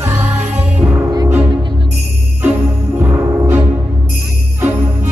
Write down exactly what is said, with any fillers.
(no speech)